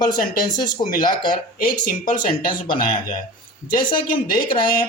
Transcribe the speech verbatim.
Simple sentences को मिलाकर एक सिंपल सेंटेंस बनाया जाए। जैसा कि हम देख रहे हैं